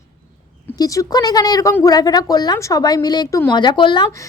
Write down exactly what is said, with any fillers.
কিছুক্ষণ এখানে এরকম ঘোরাফেরা করলাম, সবাই মিলে একটু মজা করলাম।